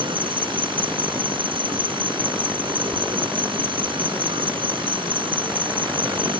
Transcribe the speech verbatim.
(no speech)